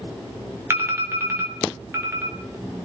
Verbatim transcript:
(no speech)